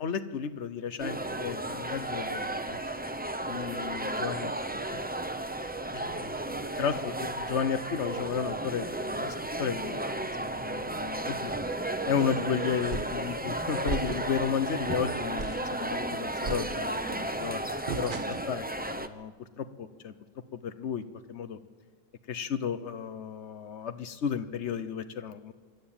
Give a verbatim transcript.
Ho letto un libro di recente che magari di Giovanni Arpino. Tra l'altro Giovanni Arpino diciamo è un autore uno scrittore che mi piace, insomma, è uno di quegli come dire, di quei romanzieri che oggi insomma, però in realtà ecco, purtroppo, cioè, purtroppo per lui in qualche modo è cresciuto, uhm, ha vissuto in periodi dove c'erano